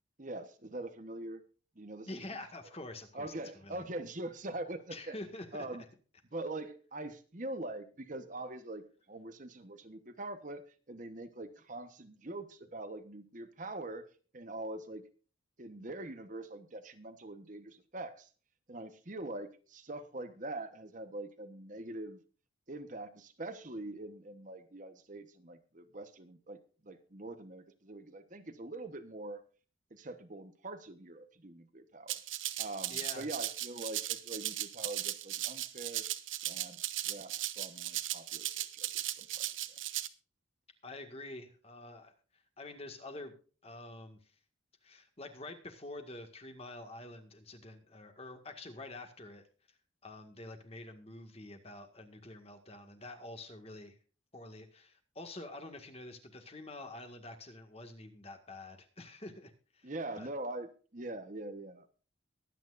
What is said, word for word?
Yes. Is that a familiar? Do you know this? Yeah, of course, of course, it's Okay. familiar. Okay. Sure. Sorry. Okay. Um, but like, I feel like because obviously, like Homer Simpson works at a nuclear power plant, and they make like constant jokes about like nuclear power and all its like in their universe like detrimental and dangerous effects. And I feel like stuff like that has had like a negative impact, especially in in like the United States and like the Western like like North America specifically, because I think it's a little bit more acceptable in parts of Europe to do nuclear power. Um, but Yeah. yeah, I feel like I feel like nuclear power gets like an unfair bad rap from like popular culture. I guess is what I'm trying to say. I agree. Uh, I mean, there's other, um, like right before the Three Mile Island incident, or, or actually right after it, um, they like made a movie about a nuclear meltdown, and that also really poorly. Also, I don't know if you know this, but the Three Mile Island accident wasn't even that bad. Yeah, But no, I yeah, yeah, yeah.